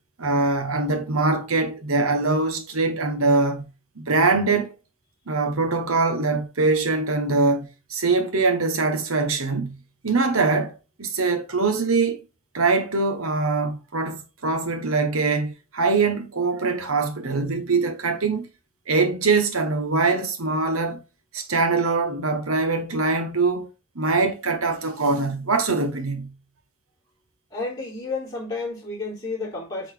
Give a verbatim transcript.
uh, and that market they allow strict and uh, branded uh, protocol that patient and uh, safety and satisfaction. You know that it's a closely tried to uh, prof- profit like a high-end corporate hospital will be the cutting edges and while smaller standalone the private client to might cut off the corner. What's your opinion? And even sometimes we can see the comparison